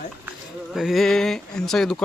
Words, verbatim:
तर हे यांचं दुकान